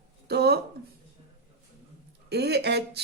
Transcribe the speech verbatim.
तो A H